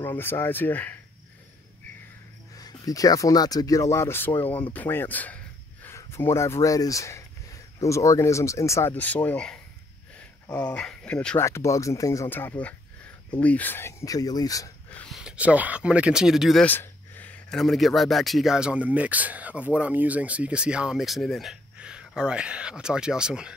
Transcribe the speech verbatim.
on the sides here. Be careful not to get a lot of soil on the plants. From what I've read is those organisms inside the soil uh, can attract bugs and things on top of the leaves and kill your leaves. So I'm going to continue to do this, and I'm going to get right back to you guys on the mix of what I'm using so you can see how I'm mixing it in. All right, I'll talk to y'all soon.